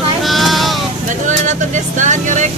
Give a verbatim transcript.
Ganun na natin destaan, correct?